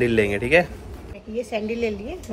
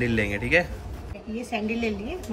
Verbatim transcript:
लेंगे, ठीक है। ये सैंडल ले लिए।